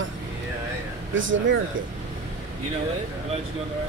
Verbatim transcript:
Yeah, yeah. This is America. You know it? Why did you go on the right?